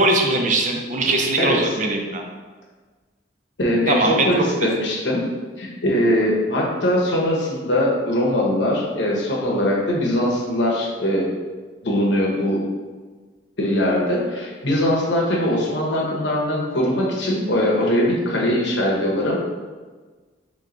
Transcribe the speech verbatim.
Metropolis mi demiştin? Bunu kesinlikle not Evet. etmeliyim ben. E, Tamam, Metropolis Metropolis. demiştim. E, hatta sonrasında Romalılar, e, son olarak da Bizanslılar e, bulunuyor bu yerde. Bizanslılar tabii Osmanlı akınlarından korumak için oraya, oraya bir kale inşa ediyorlar.